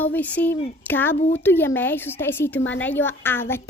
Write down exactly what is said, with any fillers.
Ovi si kā būtu, ja mēs uztaisītu manējo avati?